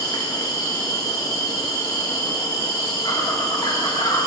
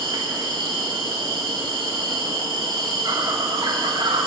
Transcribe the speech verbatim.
(no speech)